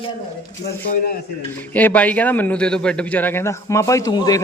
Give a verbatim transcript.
ਬਸ ਕੋਈ ਨਾ ਅਸੀਂ ਰਹਿੰਦੇ। ਇਹ ਬਾਈ ਕਹਿੰਦਾ ਮੈਨੂੰ ਦੇ ਦਿਓ ਬੈੱਡ, ਵਿਚਾਰਾ ਕਹਿੰਦਾ ਮਾਂ ਭਾਈ ਤੂੰ ਦੇਖ